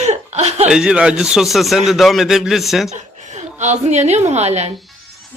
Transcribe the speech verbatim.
Ecin acı sosla sen de devam edebilirsin. Ağzın yanıyor mu halen?